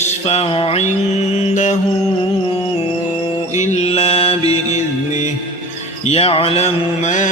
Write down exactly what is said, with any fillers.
يشفع عنده إلا بإذنه يعلم ما